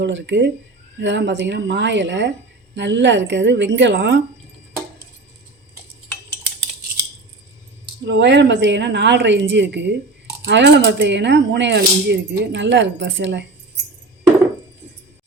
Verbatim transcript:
இவ்வளோ இருக்குது. இதெல்லாம் பார்த்திங்கன்னா மா இலை நல்லா இருக்காது, வெங்கலம். உயரம் பார்த்திங்கன்னா நாலரை இன்ச்சு இருக்குது, அகலம் பார்த்திங்கன்னா மூணே கால் இன்ச்சு இருக்குது. நல்லா இருக்குப்பா சிலை.